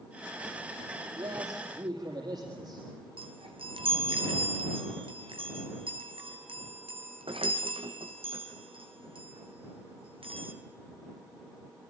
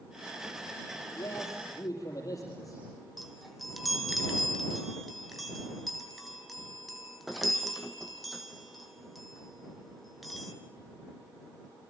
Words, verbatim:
Yes, viewed from a distance.